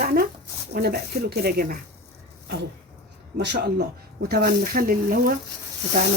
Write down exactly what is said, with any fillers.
بتاعنا وانا بقفله كده يا جماعه اهو ما شاء الله. وطبعا نخلي اللي هو بتاع